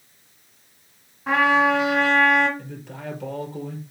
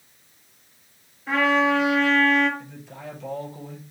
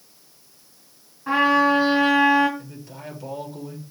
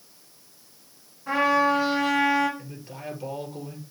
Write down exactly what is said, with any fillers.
And the diabolical